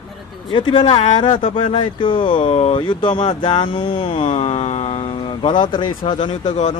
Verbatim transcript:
यति बेला आएर तपाईँलाई त्यो युद्धमा जानु गलत रहेछ, जनयुद्ध गर्नु